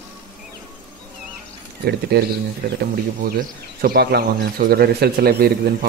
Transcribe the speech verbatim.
எடுத்துகிட்டே இருக்குதுங்க, கிட்டத்தட்ட முடிக்க போகுது. ஸோ பார்க்கலாம் வாங்க. ஸோ இதோட ரிசல்ட்ஸ் எல்லாம் எப்படி இருக்குதுன்னு